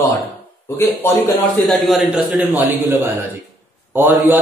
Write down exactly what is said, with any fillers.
God. Okay, or you cannot say that you are interested in molecular biology or you are